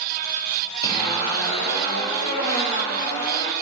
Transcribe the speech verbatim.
(no speech)